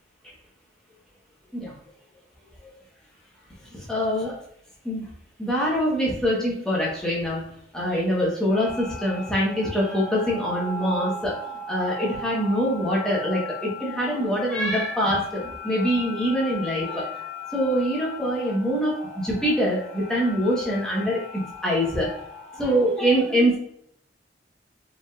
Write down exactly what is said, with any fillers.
Yeah. Uh, where are we searching for actually now? Uh, in our solar system, scientists are focusing on Mars. Uh, it had no water, like it, it hadn't water in the past, maybe even in life. So, Europa, a moon of Jupiter with an ocean under its ice. So, in, in